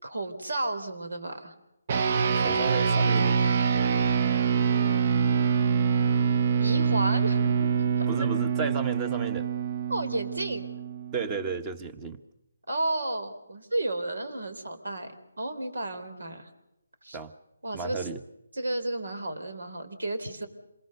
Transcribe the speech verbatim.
口罩什么的吧？口罩在上面一点。鼻环？不是不是，在上面，在上面一点。哦，眼镜。对对对，就是眼镜。哦，我是有的，但是很少戴。哦，明白了，明白了。好，蛮合理的。这个这个蛮好的，蛮好的，你给的提示。